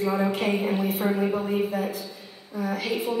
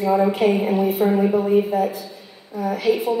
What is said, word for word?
not okay, and we firmly believe that uh, hateful